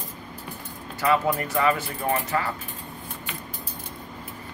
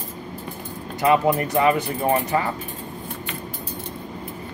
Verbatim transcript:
Top one needs to obviously go on top.